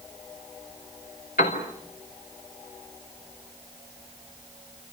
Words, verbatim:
(no speech)